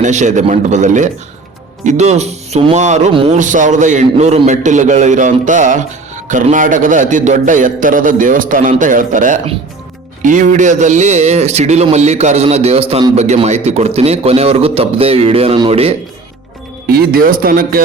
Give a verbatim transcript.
ಗಣೇಶ ಇದೆ ಮಂಟಪದಲ್ಲಿ. ಇದು ಸುಮಾರು ಮೂರು ಸಾವಿರದ ಎಂಟುನೂರು ಮೆಟ್ಟಿಲುಗಳಿರೋಂಥ ಕರ್ನಾಟಕದ ಅತಿ ದೊಡ್ಡ ಎತ್ತರದ ದೇವಸ್ಥಾನ ಅಂತ ಹೇಳ್ತಾರೆ. ಈ ವಿಡಿಯೋದಲ್ಲಿ ಸಿಡಿಲು ಮಲ್ಲಿಕಾರ್ಜುನ ದೇವಸ್ಥಾನದ ಬಗ್ಗೆ ಮಾಹಿತಿ ಕೊಡ್ತೀನಿ. ಕೊನೆವರೆಗೂ ತಪ್ಪದೆ ಈ ವಿಡಿಯೋನ ನೋಡಿ. ಈ ದೇವಸ್ಥಾನಕ್ಕೆ